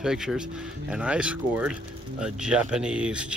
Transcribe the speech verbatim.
pictures, and I scored a Japanese